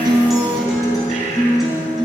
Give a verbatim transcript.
(no speech)